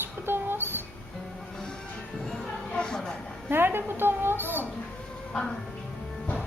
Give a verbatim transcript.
Bu domuz. Nerede bu domuz?